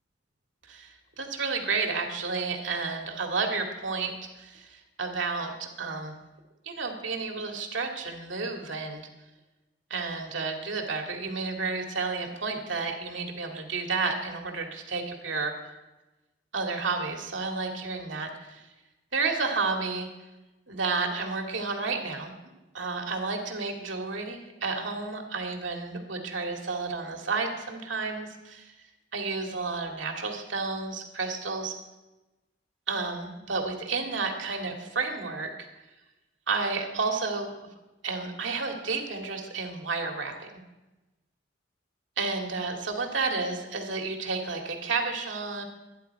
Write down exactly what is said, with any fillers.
That's really great, actually. And I love your point about, um, you know, being able to stretch and move and and uh, do that better. You made a very salient point that you need to be able to do that in order to take up your other hobbies. So I like hearing that. There is a hobby that I'm working on right now. Uh, I like to make jewelry at home. I even would try to sell it on the side sometimes. I use a lot of natural stones, crystals. Um, but within that kind of framework, I also am, I have a deep interest in wire wrapping. And uh, so what that is, is that you take like a cabochon